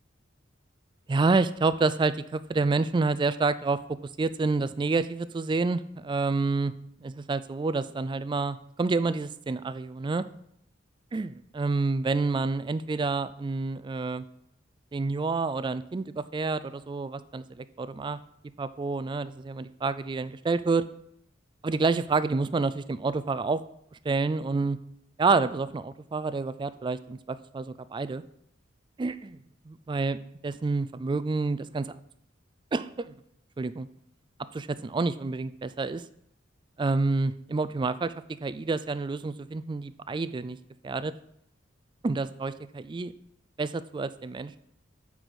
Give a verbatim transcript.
Ja, ich glaube, dass halt die Köpfe der Menschen halt sehr stark darauf fokussiert sind, das Negative zu sehen. Ähm, es ist halt so, dass dann halt immer es kommt ja immer dieses Szenario, ne? Ähm, wenn man entweder 'n, äh, Senior oder ein Kind überfährt oder so, was dann das Elektroauto macht, pipapo, ne? Das ist ja immer die Frage, die dann gestellt wird. Aber die gleiche Frage, die muss man natürlich dem Autofahrer auch stellen und ja, der besoffene Autofahrer, der überfährt vielleicht im Zweifelsfall sogar beide, weil dessen Vermögen, das Ganze abzu Entschuldigung, abzuschätzen auch nicht unbedingt besser ist. Ähm, im Optimalfall schafft die K I das ja, eine Lösung zu finden, die beide nicht gefährdet. Und das traue ich der K I besser zu als dem Menschen.